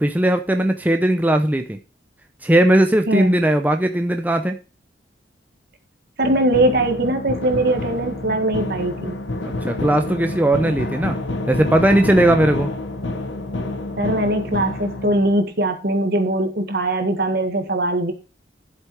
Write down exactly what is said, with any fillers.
पिछले हफ्ते मैंने छः दिन क्लास ली थी, छः में से सिर्फ तीन हम्म दिन आए हो, बाकी तीन दिन कहाँ थे? सर मैं लेट आई थी ना, तो इसलिए मेरी अटेंडेंस लग नहीं पाई थी। अच्छा, क्लास तो किसी और ने ली थी ना, ऐसे पता ही नहीं चलेगा मेरे को। सर मैंने क्लासेस तो ली थी, आपने मुझे बोल उठाया भी था, मेरे से सवाल भी